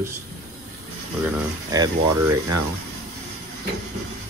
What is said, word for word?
We're gonna add water right now.